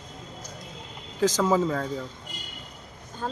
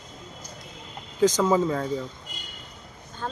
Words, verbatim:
किस संबंध में आए थे आप?